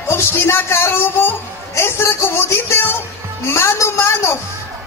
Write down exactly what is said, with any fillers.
Община Карлово е с ръководител Мано Манов.